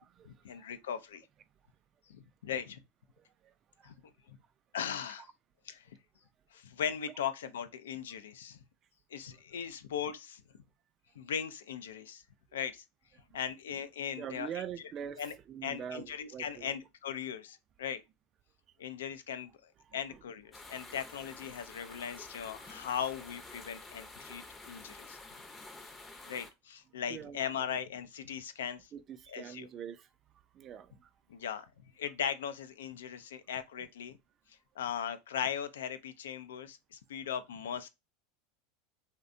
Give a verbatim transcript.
in recovery, right? When we talks about the injuries, is is sports brings injuries, right? And in, in Yeah, the V R is injury, and placed in and the injuries can virtual end careers, right? Injuries can end careers, and technology has revolutionized uh, how we prevent and treat injuries, right? Like yeah, M R I and C T scans, C T as scan you, is very yeah. yeah, it diagnoses injuries accurately. Uh, cryotherapy chambers speed up muscle